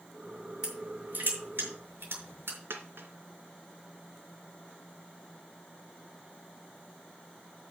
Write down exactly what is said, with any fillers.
(no speech)